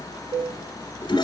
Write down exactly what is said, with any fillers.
(no speech)